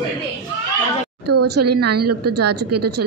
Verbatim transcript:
तो चलिए नानी लोग तो जा चुके, तो चलिए